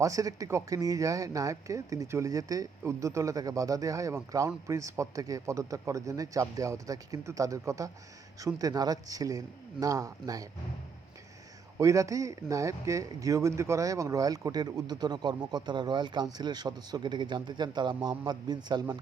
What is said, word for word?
পাশের একটি কক্ষে নিয়ে যায় নায়েবকে। তিনি চলে যেতে উদ্যত হলে তাকে বাধা দেওয়া হয় এবং ক্রাউন প্রিন্স পদ থেকে পদত্যাগ করার জন্য চাপ দেওয়া হতে থাকে, কিন্তু তাদের কথা শুনতে নারাজ ছিলেন না নায়েব। ওই রাতেই নায়েবকে গৃহবন্দী করা হয় এবং রয়্যাল কোর্টের ঊর্ধ্বতন কর্মকর্তারা রয়্যাল কাউন্সিলের সদস্যকে ডেকে জানতে চান তারা মোহাম্মদ বিন সালমান